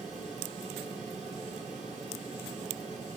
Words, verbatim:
(no speech)